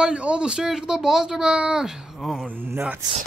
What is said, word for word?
All the stage for the Monster Mash. Oh, nuts.